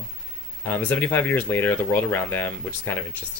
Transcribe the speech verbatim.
Um, seventy-five years later, the world around them, which is kind of interesting.